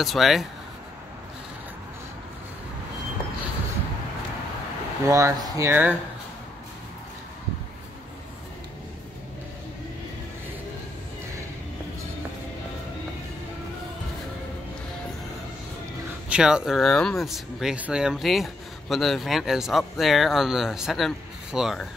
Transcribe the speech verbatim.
This way. Walk here. Check out the room. It's basically empty, but the vent is up there on the second floor.